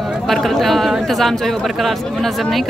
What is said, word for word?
बरकरार इंतज़ाम जो है वो बरकरार मुनज़्ज़म नहीं